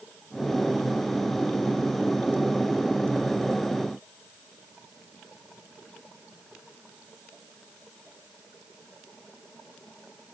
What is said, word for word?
(no speech)